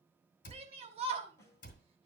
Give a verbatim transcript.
Leave me alone!